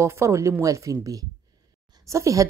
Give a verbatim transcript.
وفروا اللي موالفين بيه. صافي هاد